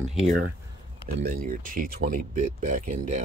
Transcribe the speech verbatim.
here, and then your T twenty bit back in down